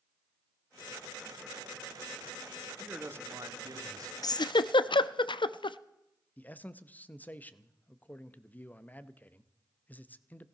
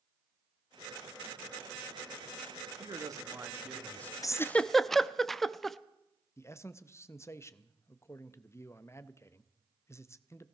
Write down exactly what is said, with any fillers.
Peter doesn't mind giving us. The essence of sensation, according to the view I'm advocating, is its independence.